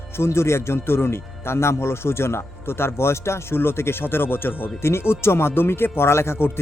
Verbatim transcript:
সুন্দরী একজন তরুণী, তার নাম হলো সুজনা। তো তার বয়সটা ষোলো থেকে সতেরো বছর হবে। তিনি উচ্চ মাধ্যমিকে পড়ালেখা করতে